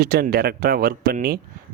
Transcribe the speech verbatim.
assistant டைரக்டராக work பண்ணி